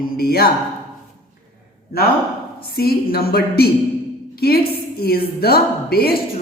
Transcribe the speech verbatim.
India. Now see number D. Kids is the best